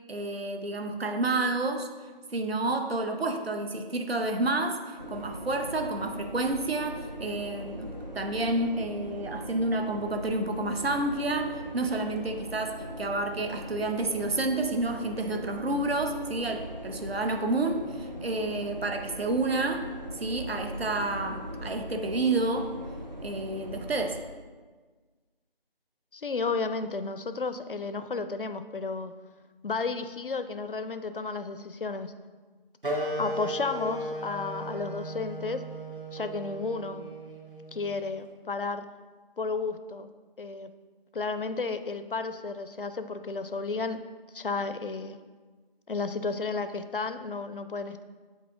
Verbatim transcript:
eh, digamos, calmados, sino todo lo opuesto, insistir cada vez más, con más fuerza, con más frecuencia, eh, también eh, haciendo una convocatoria un poco más amplia, no solamente quizás que abarque a estudiantes y docentes, sino a agentes de otros rubros, ¿sí? al, al ciudadano común, eh, para que se una, ¿sí? a, esta, a este pedido eh, de ustedes. Sí, obviamente, nosotros el enojo lo tenemos, pero va dirigido a quienes realmente toman las decisiones. Apoyamos a, a los docentes, ya que ninguno quiere parar por gusto. Eh, claramente el paro se, se hace porque los obligan, ya eh, en la situación en la que están no, no pueden